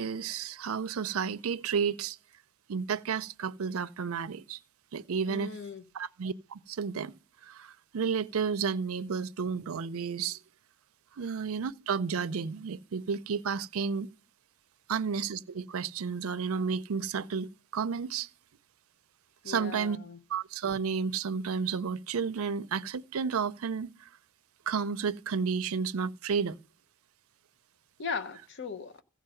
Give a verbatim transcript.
is how society treats intercaste couples after marriage. Like, even if Hmm. families accept them, relatives and neighbors don't always, uh, you know, stop judging. Like, people keep asking unnecessary questions or, you know, making subtle comments, sometimes Yeah. about surnames, sometimes about children. Acceptance often comes with conditions, not freedom. Yeah, true.